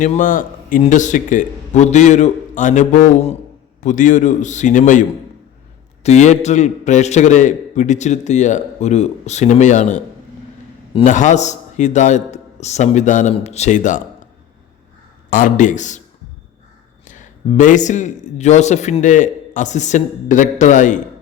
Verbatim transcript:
Cinema ഇൻഡസ്ട്രിക്ക് പുതിയൊരു അനുഭവവും പുതിയൊരു സിനിമയും തിയേറ്ററിൽ പ്രേക്ഷകരെ പിടിച്ചിരുത്തിയ ഒരു സിനിമയാണ് നഹാസ് ഹിദായത്ത് സംവിധാനം ചെയ്ത ആർ ഡി എക്സ്. ബേസിൽ ജോസഫിൻ്റെ അസിസ്റ്റൻറ്റ് ഡയറക്ടറായി